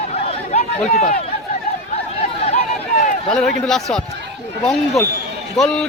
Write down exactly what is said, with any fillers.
goalkeeper ভালো হয় কিন্তু লাস্ট শট এবং গোল গোল